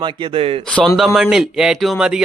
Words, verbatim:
സ്വന്തം മണ്ണിൽ ഏറ്റവും അധികം